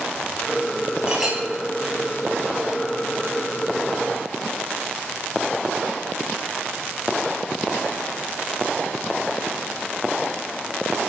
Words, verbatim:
(no speech)